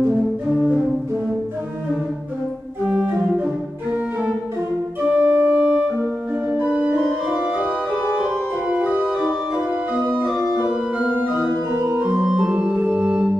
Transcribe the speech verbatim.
(no speech)